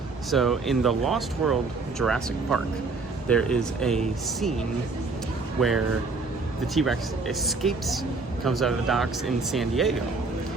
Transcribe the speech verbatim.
So in the Lost World Jurassic Park, there is a scene where the T-Rex escapes, comes out of the docks in San Diego,